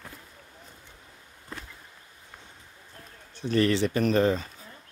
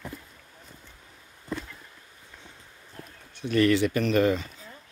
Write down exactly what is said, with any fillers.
C'est les épines de